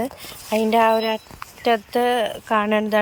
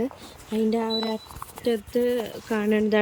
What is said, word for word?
അതിൻ്റെ ആ ഒരു അറ്റത്ത് കാണുന്നത്